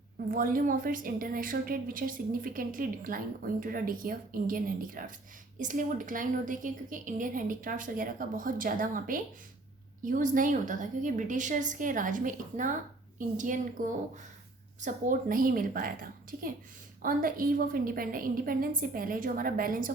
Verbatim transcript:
volume of its international trade which has significantly declined owing to the decay of Indian handicrafts. इसलिए वो decline होते हैं क्योंकि Indian handicrafts वगैरह का बहुत ज़्यादा वहाँ पे यूज़ नहीं होता था, क्योंकि ब्रिटिशर्स के राज में इतना इंडियन को सपोर्ट नहीं मिल पाया था। ठीक है, on the eve of independence, independence से पहले जो हमारा बैलेंस